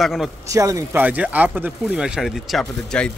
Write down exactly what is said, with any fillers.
লাগানোর চ্যালেঞ্জিং প্রাইজে আপনাদের পূর্ণিমায় শাড়ি দিচ্ছে আপনাদের জাহিদ।